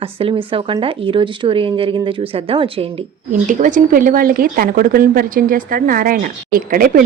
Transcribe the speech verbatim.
అస్సలు మిస్ అవ్వకుండా ఈ రోజు స్టోరీ ఏం జరిగిందో చూసేద్దాం వచ్చేయండి. ఇంటికి వచ్చిన పెళ్లి వాళ్ళకి తన కొడుకులను పరిచయం చేస్తాడు నారాయణ. ఇక్కడే